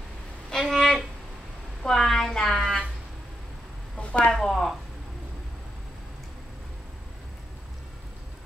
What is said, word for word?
hen hen quay là con quay bò